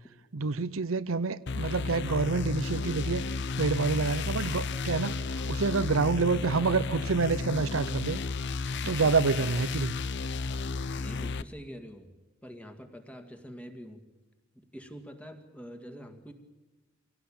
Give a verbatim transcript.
दूसरी चीज़ है कि हमें मतलब क्या है, गवर्नमेंट इनिशिएटिव देखिए पेड़ पौधे लगाने का, बट क्या है ना, उसे अगर ग्राउंड लेवल पे हम अगर खुद से मैनेज करना स्टार्ट करते हैं तो ज़्यादा बेटर है कि नहीं? तो सही कह रहे हो, पर यहाँ पर पता है, अब जैसे मैं भी हूँ, इशू पता है, जैसे हम कोई